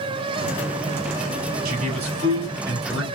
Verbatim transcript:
She gave us food and drink